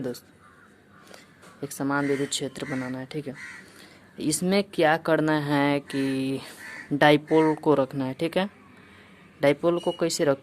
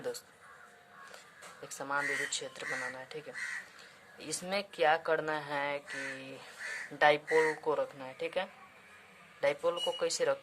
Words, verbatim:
दोस्त एक समान विद्युत क्षेत्र बनाना है, ठीक है। इसमें क्या करना है कि डाइपोल को रखना है, ठीक है। डाइपोल को कैसे रख